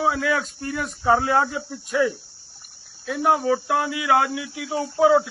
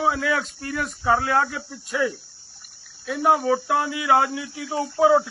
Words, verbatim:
ਇਹਨੇ ਐਕਸਪੀਰੀਅੰਸ ਕਰ ਲਿਆ ਕਿ ਪਿੱਛੇ ਇਹਨਾਂ ਵੋਟਾਂ ਦੀ ਰਾਜਨੀਤੀ ਤੋਂ ਉੱਪਰ ਉੱਠ